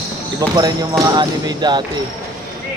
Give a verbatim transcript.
Iba pa rin yung mga anime dati.